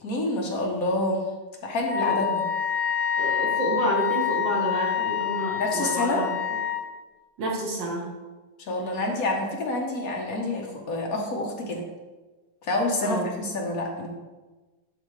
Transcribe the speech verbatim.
اتنين ما شاء الله، حلو العدد ده. آه، فوق بعض، اتنين فوق بعض بقى، اللي هما نفس ورا بعض السنة؟ على طول. نفس السنة. ما شاء الله. انا عندي على فكرة، عندي يعني عندي اخ أخ واخت كده، في اول السنة وفي اه. اخر السنة، لا.